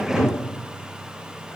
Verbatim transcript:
(no speech)